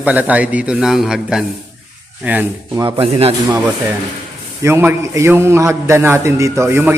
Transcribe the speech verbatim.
Pala tayo dito ng hagdan. Ayan, kung mapapansin natin mga boss, ayan. Yung, mag, yung hagdan natin dito, yung mag